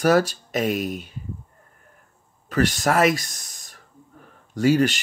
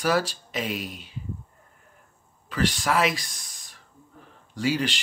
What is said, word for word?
such a precise leadership.